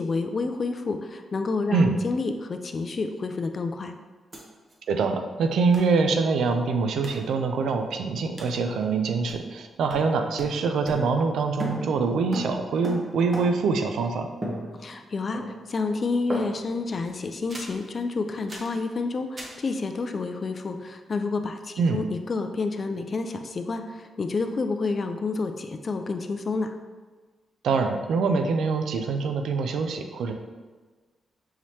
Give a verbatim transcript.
为微恢复，能够让嗯，精力和情绪恢复得更快。学到了。那听音乐、晒太阳、闭目休息都能够让我平静，而且很容易坚持。那还有哪些适合在忙碌当中做的微小、微微微复小方法？有啊，像听音乐、伸展、写心情、专注看窗外一分钟，这些都是微恢复。那如果把其中一嗯，个变成每天的小习惯，你觉得会不会让工作节奏更轻松呢？当然，如果每天能有几分钟的闭目休息，或者